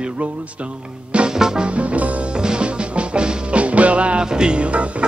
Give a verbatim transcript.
Rolling Stone. Oh, well, I feel